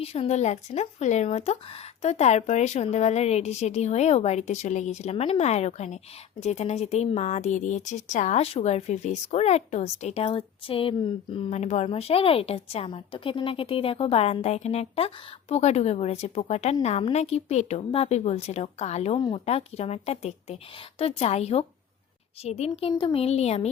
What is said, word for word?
কি সুন্দর লাগছে না ফুলের মতো। তো তারপরে সন্ধ্যেবেলা রেডি সেডি হয়ে ও বাড়িতে চলে গিয়েছিলাম, মানে মায়ের ওখানে। যেতে না যেতেই মা দিয়ে দিয়েছে চা, সুগার ফ্রি বিস্কুট আর টোস্ট। এটা হচ্ছে মানে বরমশাইয়ের আর এটা হচ্ছে আমার। তো খেতে না খেতেই দেখো বারান্দায় এখানে একটা পোকা ঢুকে পড়েছে। পোকাটার নাম নাকি পেটো, ভাবি বলছিল, কালো মোটা কিরম একটা দেখতে। তো যাই হোক, সেদিন কিন্তু মেনলি আমি